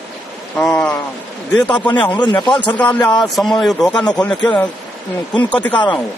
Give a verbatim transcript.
दिए तापनि हाम्रो नेपाल सरकारले आजसम्म यो ढोका नखोल्ने के कुन कति कारण हो?